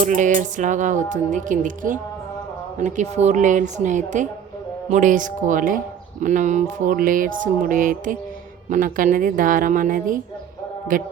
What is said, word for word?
Four layers లాగా అవుతుంది. కిందికి మనకి ఫోర్ లేయర్స్ని అయితే ముడి వేసుకోవాలి. మనం ఫోర్ లేయర్స్ ముడి అయితే మనకు అనేది దారం అనేది గట్టి